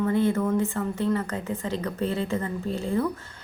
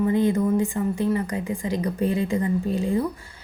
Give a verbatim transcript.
అని ఏదో ఉంది సంథింగ్, నాకైతే సరిగ్గా పేరైతే కనిపించలేదు.